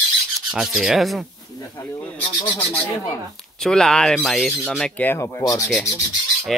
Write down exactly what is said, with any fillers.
Así es. Chulada de maíz, no me quejo porque